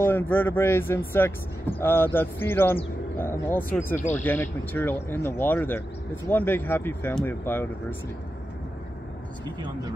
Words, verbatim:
invertebrates, insects uh, that feed on um, all sorts of organic material in the water there. It's one big happy family of biodiversity. Speaking on the